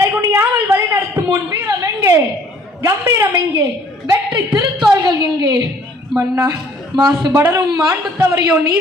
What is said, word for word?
குனியாமல் வழிநடத்தும் உன் வீரம் எங்கே? கம்பீரம் எங்கே? வெற்றி திருத்தோள்கள் எங்கே? மன்னா மாசு படரும் மாண்பு தவறியோ நீ